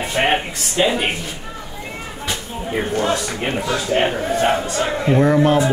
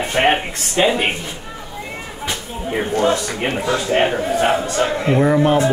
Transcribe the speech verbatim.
Chat extending here for us. Again, the first batter and the top of the second. Wear them out.